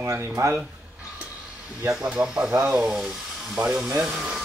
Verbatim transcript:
Un animal, ya cuando han pasado varios meses